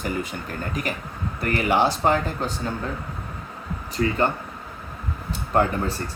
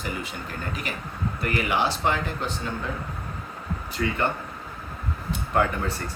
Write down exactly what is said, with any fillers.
Solution करना है, ठीक है। तो ये लास्ट पार्ट है क्वेश्चन नंबर थ्री का, पार्ट नंबर सिक्स।